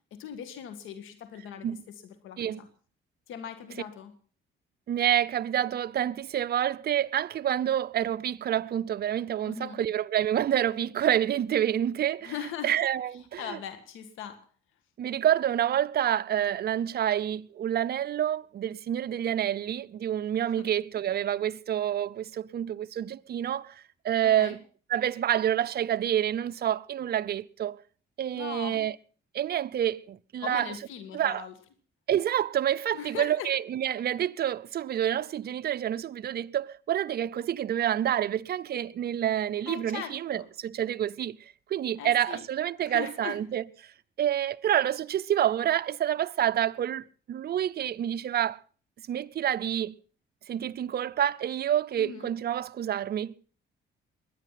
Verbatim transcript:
E tu invece non sei riuscita a perdonare te stesso per quella Sì. cosa. Ti è mai Sì. capitato? Mi è capitato tantissime volte, anche quando ero piccola, appunto, veramente avevo un sacco Mh-mh. di problemi quando ero piccola evidentemente. Ehm Eh vabbè, ci sta. Mi ricordo una volta, ehm, lanciai un l'anello del Signore degli Anelli, di un mio amichetto che aveva questo questo appunto, questo oggettino, ehm, Okay. ma per sbaglio lo lasciai cadere, non so, in un laghetto. No. Ehm, e niente, Come la nel film tra l'altro. esatto, ma infatti quello che mi ha mi ha detto subito i nostri genitori ci hanno subito detto: "Guardate che è così che doveva andare", perché anche nel nel Eh libro, nei film certo. succede così. Quindi Eh era sì. assolutamente calzante. Ehm, però la successiva ora è stata passata con lui che mi diceva: "Smettila di sentirti in colpa", e io che Mh-mh. continuavo a scusarmi.